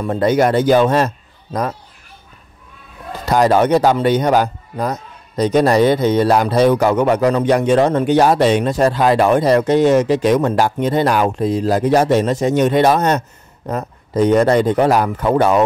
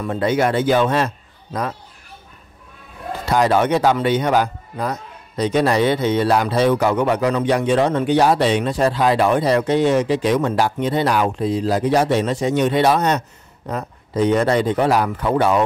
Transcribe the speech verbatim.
mình đẩy ra để vô ha. Đó, thay đổi cái tâm đi ha bạn. Đó, thì cái này thì làm theo yêu cầu của bà con nông dân, do đó nên cái giá tiền nó sẽ thay đổi theo cái cái kiểu mình đặt như thế nào thì là cái giá tiền nó sẽ như thế đó ha. Đó, thì ở đây thì có làm khẩu độ